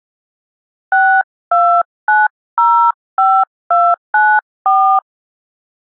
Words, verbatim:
(no speech)